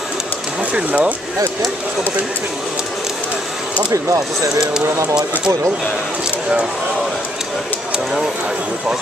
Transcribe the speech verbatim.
Han filmer da? Jeg vet ikke, jeg skal på film. Han filmer da, så ser vi hvordan han var i forhold. Ja. Så nå er det god tak.